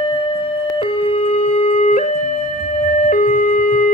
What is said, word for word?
(no speech)